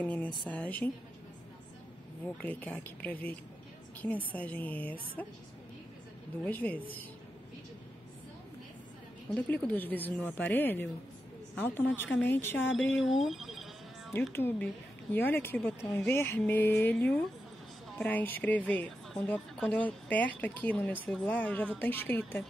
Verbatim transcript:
minha mensagem. Vou clicar aqui para ver que mensagem é essa. Duas vezes. Quando eu clico duas vezes no meu aparelho, automaticamente abre o YouTube. E olha aqui o botão vermelho para inscrever. Quando eu, quando eu aperto aqui no meu celular, eu já vou estar inscrita.